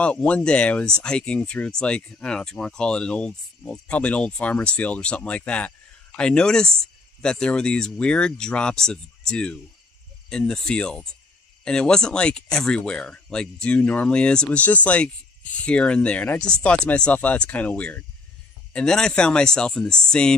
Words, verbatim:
Uh, one day I was hiking through, it's like, I don't know if you want to call it an old, well, probably an old farmer's field or something like that. I noticed that there were these weird drops of dew in the field. And it wasn't like everywhere, like dew normally is. It was just like here and there. And I just thought to myself, oh, that's kind of weird. And then I found myself in the same